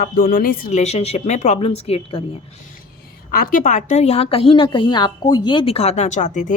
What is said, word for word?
आप दोनों ने इस रिलेशनशिप में प्रॉब्लम्स क्रिएट करी हैं। आपके पार्टनर यहाँ कहीं ना कहीं आपको ये दिखाना चाहते थे